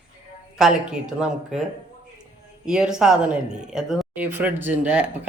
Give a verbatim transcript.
കലക്കിയിട്ട് നമുക്ക് ഈ ഒരു സാധനമില്ലേ അത് ഈ ഫ്രിഡ്ജിൻ്റെ